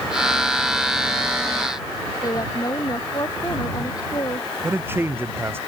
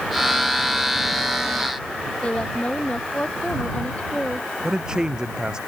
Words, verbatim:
So that's no enough for a corner on a square. What a change in past